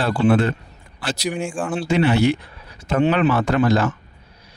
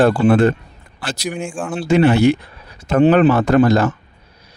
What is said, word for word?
മനസ്സിലാക്കുന്നത്. അച്ചുവിനെ കാണുന്നതിനായി തങ്ങൾ മാത്രമല്ല